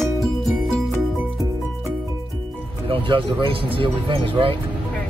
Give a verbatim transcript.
You don't judge the race until we finish, right? Right.